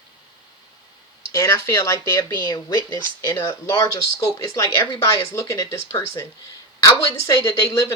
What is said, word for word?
And I feel like they're being witnessed in a larger scope. It's like everybody is looking at this person. I wouldn't say that they live in